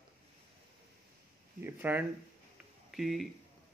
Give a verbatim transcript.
ये फ्रंट की